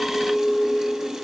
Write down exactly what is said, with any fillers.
(no speech)